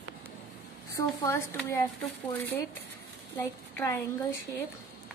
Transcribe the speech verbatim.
So first we have to fold it like triangle shape.